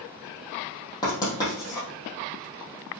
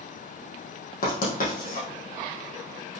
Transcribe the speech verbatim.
(no speech)